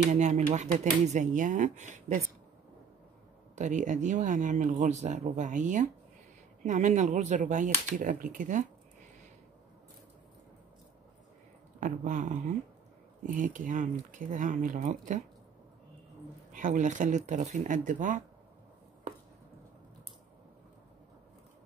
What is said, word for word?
نعمل واحدة تاني زيها بس الطريقة دي، وهنعمل غرزة رباعية. احنا عملنا الغرزة الرباعية كتير قبل كده، أربعة اهو هيك. هعمل كده، هعمل عقدة، بحاول اخلي الطرفين قد بعض.